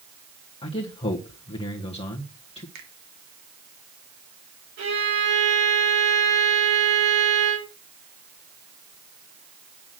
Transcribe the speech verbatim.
I did hope, Venerian goes on, to...